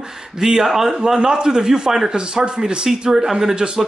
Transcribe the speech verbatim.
the uh, not through the viewfinder because it's hard for me to see through it. I'm going to just look